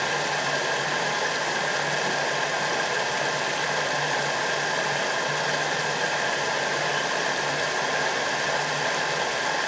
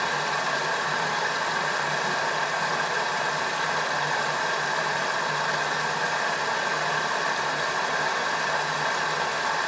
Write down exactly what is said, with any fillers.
(no speech)